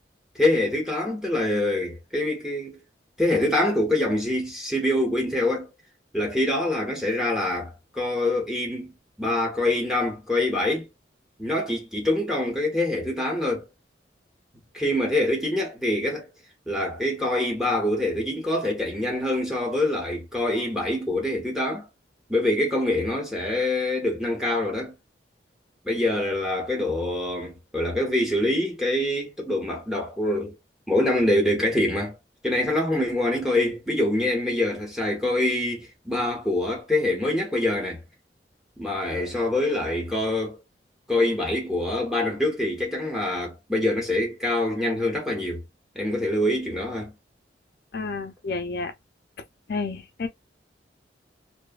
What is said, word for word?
Thế hệ thứ tám tức là cái cái thế hệ thứ tám của cái dòng G- xê pê u của Intel ấy, là khi đó là nó sẽ ra là Core i ba, Core i năm, Core i bảy. Nó chỉ chỉ trúng trong cái thế hệ thứ tám thôi. Khi mà thế hệ thứ chín á, thì cái là cái Core i ba của thế hệ thứ chín có thể chạy nhanh hơn so với lại Core i bảy của thế hệ thứ tám, bởi vì cái công nghệ nó sẽ được nâng cao rồi đó. Bây giờ là cái độ gọi là cái vi xử lý, cái tốc độ mạch đọc rồi mỗi năm đều đều cải thiện mà. Cái này nó không liên quan đến Core i. Ví dụ như em bây giờ xài Core i ba của thế hệ mới nhất bây giờ này, mà so với lại Core Core i bảy của ba năm trước thì chắc chắn là bây giờ nó sẽ cao nhanh hơn rất là nhiều. Em có thể lưu ý chuyện đó ha. À, vậy ạ. Hay,